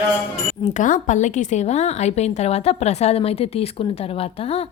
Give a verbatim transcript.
ఇంకా పల్లకి సేవ అయిపోయిన తర్వాత ప్రసాదం అయితే తీసుకున్న తర్వాత